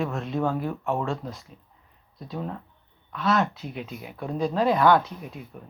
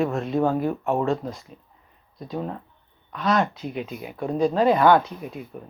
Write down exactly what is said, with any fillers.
भरली वांगी आवडत नसली तर ती म्हणा हां ठीक आहे ठीक आहे करून देत ना रे हां ठीक आहे ठीक आहे करून